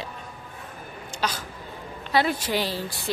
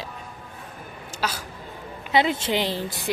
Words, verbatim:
Ah, how to change.